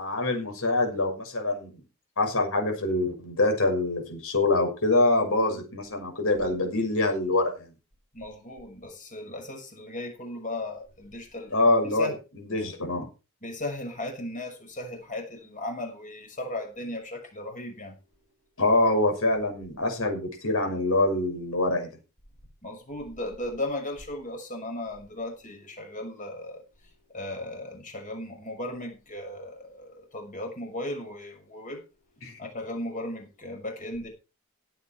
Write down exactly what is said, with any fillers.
عامل مساعد لو مثلا حصل حاجة في الداتا اللي في الشغل أو كده باظت مثلا أو كده، يبقى البديل ليها الورق يعني. مظبوط، بس الاساس اللي جاي كله بقى الديجيتال، لانه اه اللي هو بيسهل الديجيتال اه. بيسهل حياة الناس ويسهل حياة العمل ويسرع الدنيا بشكل رهيب يعني. اه هو فعلا أسهل بكتير عن اللي هو الورقي ده. مظبوط. ده, ده, ده مجال شغلي اصلا. انا دلوقتي شغال آه، شغال مبرمج آه، تطبيقات موبايل و- وويب. انا شغال مبرمج باك اند.